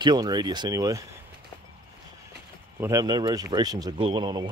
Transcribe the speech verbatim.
killing radius anyway. Won't have no reservations of gluing on a